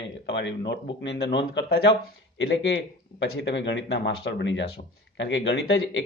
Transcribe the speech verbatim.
તમારી નોટબુકની અંદર નોંધ કરતા જાઓ, એટલે કે પછી તમે ગણિતના માસ્ટર બની જશો. કારણ કે ગણિત જ એક